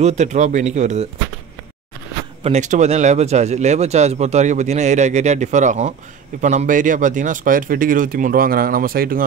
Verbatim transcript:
இருபத்தெட்டு ரூபா இன்னைக்கு வருது. இப்போ நெக்ஸ்ட்டு பார்த்தீங்கன்னா லேபர் சார்ஜ் லேபர் சார்ஜ் பொறுத்த வரைக்கும் பார்த்தீங்கன்னா ஏரியாக்கு ஏரியா டிஃபர் ஆகும். இப்போ நம்ம ஏரியா பார்த்தீங்கன்னா ஸ்கொயர் ஃபீட்டுக்கு இருபத்தி மூணு ரூபாங்கிறாங்க. நம்ம சைட்டுக்கும்